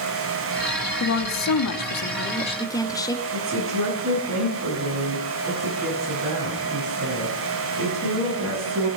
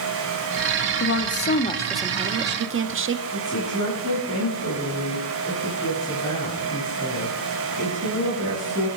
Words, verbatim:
He longed so much for some honey that she began to shake. It's a dreadful thing for me if he gets about, he said. It's a little bit